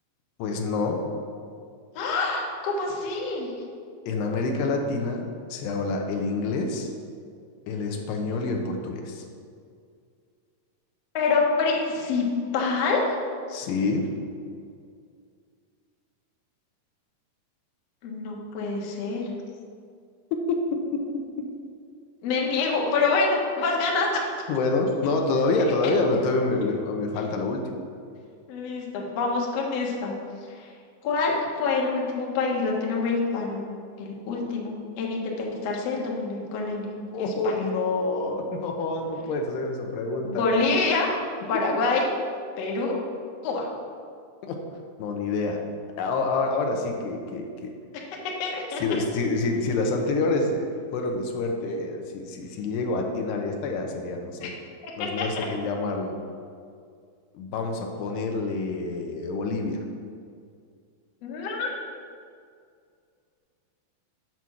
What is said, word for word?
Pues no, ¿Cómo así? en América Latina se habla el inglés, el español y el portugués. ¿Pero principal? Sí, No puede ser. Me niego, pero bueno, vas ganando. bueno, no, todavía, todavía, pero todavía me, me- me falta lo último. Listo, vamos con esta. ¿Cuál fue el último país latinoamericano, el último en independizarse del dominio colonial Oh, español? no, no, no puedes hacer esa pregunta. Bolivia, Paraguay, Perú, Cuba. No, ni idea. Ahora, ahora- ahora sí que, que, que si, si, si- si las anteriores fueron de suerte, si, si, si llego a atinar esta ya sería, no sé, no, no sé qué llamarlo. Vamos a ponerle Bolivia. No,